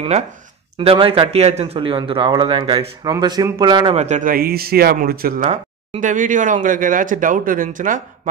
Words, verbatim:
இந்த மாதிரி கட்டியாச்சுன்னு சொல்லி வந்துடும். அவ்வளோதான் கைஸ், ரொம்ப சிம்பிளான மெத்தட் தான், ஈஸியாக முடிச்சிடலாம். இந்த வீடியோவில் உங்களுக்கு ஏதாச்சும் டவுட் இருந்துச்சுன்னா